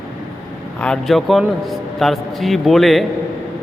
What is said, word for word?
আর যখন তার স্ত্রী বলে